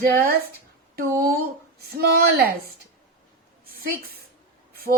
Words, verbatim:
just two smallest. six, four.